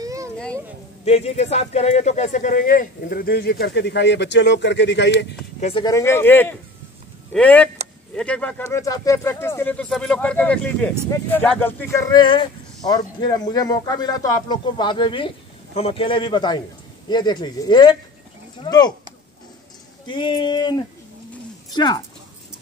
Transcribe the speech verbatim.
तेजी के साथ करेंगे तो कैसे करेंगे? इंद्रजीत जी करके दिखाइए, बच्चे लोग करके दिखाइए कैसे करेंगे। एक एक एक एक बार करना चाहते हैं प्रैक्टिस के लिए तो सभी लोग करके देख लीजिए क्या गलती कर रहे हैं, और फिर मुझे मौका मिला तो आप लोग को बाद में भी हम अकेले भी बताएंगे। ये देख लीजिए, एक दो तीन चार,